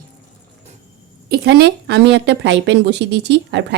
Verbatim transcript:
এখানে আমি একটা ফ্রাই প্যান বসিয়ে দিয়েছি আর